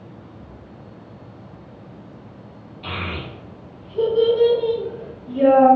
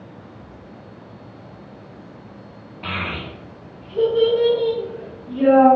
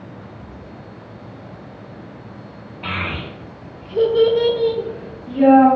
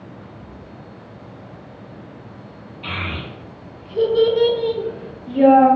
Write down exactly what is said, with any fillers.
Yeah.